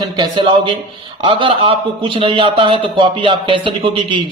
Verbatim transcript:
कैसे लाओगे? अगर आपको कुछ नहीं आता है तो कॉपी आप कैसे लिखोगे कि